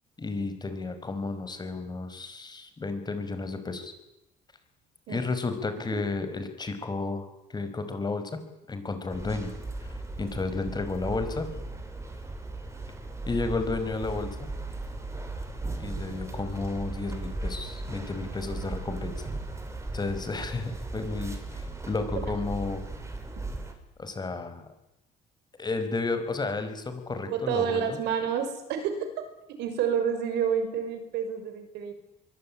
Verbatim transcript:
y tenía como, no sé, unos veinte millones de pesos. Y Sí. resulta que el chico que encontró la bolsa encontró al dueño y entonces le entregó la bolsa y llegó el dueño de la bolsa y le dio como diez mil pesos, veinte mil pesos de recompensa. Entonces fue muy loco como, o sea, él debió, o sea, él hizo lo Tuvo correcto, lo todo en las bueno. manos y solo recibió veinte mil pesos de veinte mil.